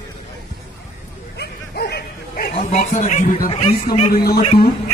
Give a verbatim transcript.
All boxer exhibitor, please come to ring number two.